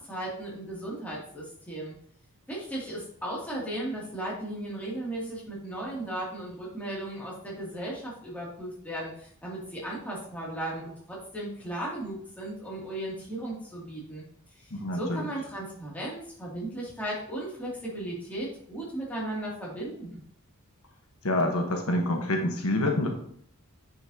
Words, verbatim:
Zeiten im Gesundheitssystem. Wichtig ist außerdem, dass Leitlinien regelmäßig mit neuen Daten und Rückmeldungen aus der Gesellschaft überprüft werden, damit sie anpassbar bleiben und trotzdem klar genug sind, um Orientierung zu bieten. So kann man Transparenz, Verbindlichkeit und Flexibilität gut miteinander verbinden. Ja, also das mit den konkreten Zielwerten